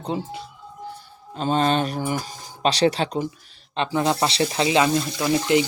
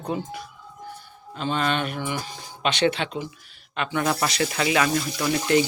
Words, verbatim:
থাকুন, আমার পাশে থাকুন। আপনারা পাশে থাকলে আমি হয়তো অনেকটাই